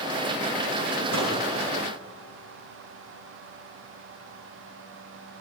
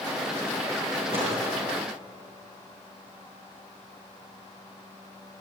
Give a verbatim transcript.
(no speech)